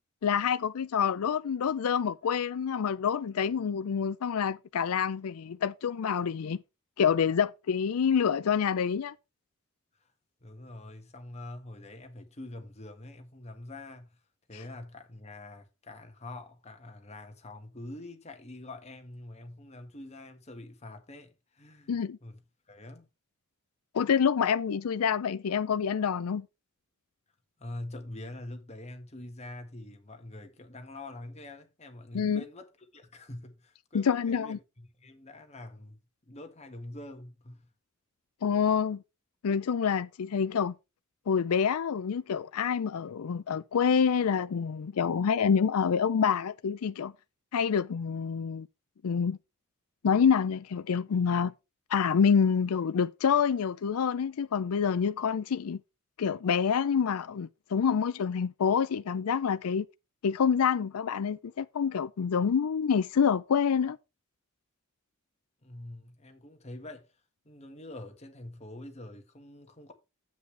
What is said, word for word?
Là hay có cái trò đốt đốt rơm ở quê lắm nha, mà đốt cháy ngùn ngụt, ngụt xong là cả làng phải tập trung vào để, kiểu, để dập cái lửa cho nhà đấy nhá. Đúng rồi, xong ờ, hồi đấy em phải chui gầm giường ấy, em không dám ra. Thế là cả nhà, cả họ, cả làng xóm cứ đi chạy đi gọi em, nhưng mà em không dám chui ra, em sợ bị phạt đấy. Ừm. Ừ, đấy á. Ôi, thế lúc mà em bị chui ra vậy thì em có bị ăn đòn không? Ờ, trộm vía là lúc đấy em chui ra thì mọi người kiểu đang lo lắng cho em ấy, em mọi người Ừm, quên mất cái việc quên cho mất ăn cái đòn. việc em đã làm đốt hai đống rơm. Ồ, nói chung là chị thấy, kiểu, hồi bé hầu như, kiểu, ai mà ở ở quê hay là, ừm, kiểu, hay là nếu mà ở với ông bà các thứ thì, kiểu, hay được, ừm, ừm, nói như nào nhỉ? Kiểu, được, ờ, thả mình, kiểu, được chơi nhiều thứ hơn ấy, chứ còn bây giờ như con chị, kiểu, bé nhưng mà, ừm, sống ở môi trường thành phố, chị cảm giác là cái cái không gian của các bạn ấy sẽ không, kiểu, giống ngày xưa ở quê nữa. Ừm, em cũng thấy vậy. Giống như ở trên thành phố bây giờ thì không không có